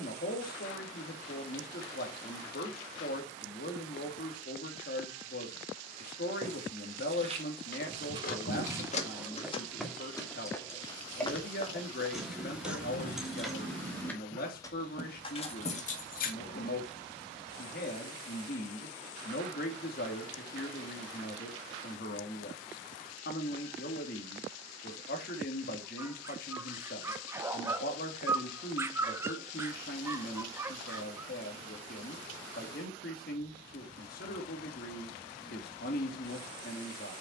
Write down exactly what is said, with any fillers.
The whole story he had told Mister Flexen burst forth in William Roper's overcharged bosom. The story with the embellishments natural to the lapse of time which is his first telling. Olivia and Grace spent their hours together in the less feverish eagerness to make the most. She had, indeed, no great desire to hear the reason of it from her own lips. Commonly ill at ease, was ushered in by James Hutchins himself, and the butler had improved the thirteen shining minutes he had with him by increasing to a considerable degree his uneasiness and anxiety.